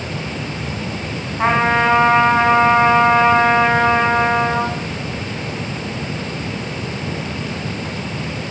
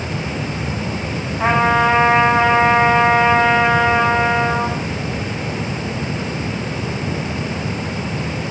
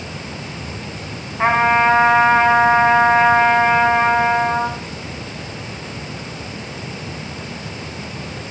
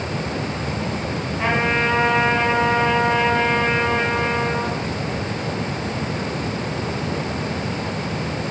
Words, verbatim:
(no speech)